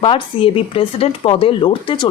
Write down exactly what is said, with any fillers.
বার CAB president পদে লড়তে